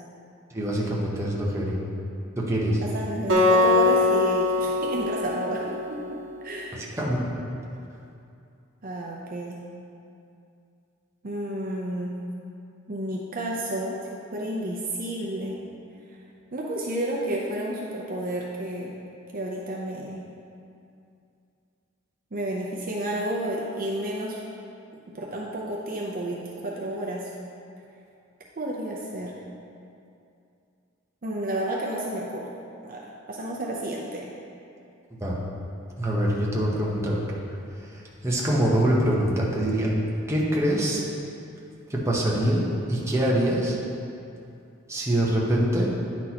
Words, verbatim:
Sí, básicamente es lo que haría. ¿Tú qué harías? O sea, me meto cuatro horas y entras a robar. Básicamente. Ah, ok. Mm, en mi caso, si fuera invisible, no considero que fuera un superpoder que, que ahorita me, me beneficie en algo y menos por tan poco tiempo, veinticuatro horas. ¿Qué podría ser? Mm, la verdad que no se me ocurre. Nada. Pasamos a la siguiente. Va. A ver, yo te voy a preguntar. Es como doble pregunta, te diría. ¿Qué crees que pasaría y qué harías si de repente